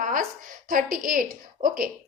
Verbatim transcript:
class thirty-eight. Okay,